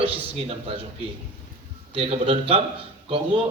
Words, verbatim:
sisngi nam tajung pi te kemudian kam kok ngo